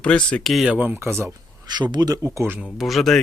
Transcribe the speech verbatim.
Приз, який я вам казав, що буде у кожного. Бо вже деякі